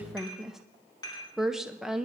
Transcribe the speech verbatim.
frankness. First,